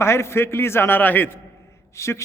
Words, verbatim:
बाहेर फेकली जाणार आहेत. शिक्षण